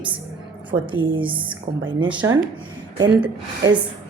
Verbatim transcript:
for this combination. And as